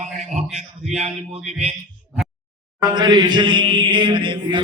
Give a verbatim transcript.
Modi